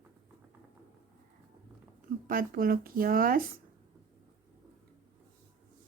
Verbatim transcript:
empat puluh kios,